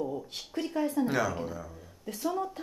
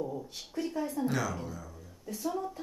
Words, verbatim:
をひっくり返さないといけない。なるほどなるほど。でその